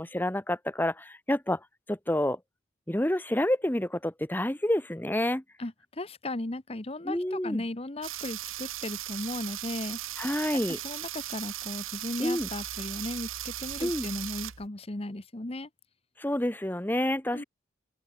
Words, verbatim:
知らなかったから、やっぱちょっといろいろ調べてみることって大事ですね。あ、確かになんかいろんうな人がね、ん。いろんなアプリ作ってると思うので、なんかはい。その中からこう自分に合っうん。たアプリをね、見つけてみるっていうん。うのもいいかもしれないですよね。そうですよね。たしうん。